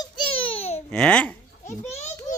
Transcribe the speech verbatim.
He?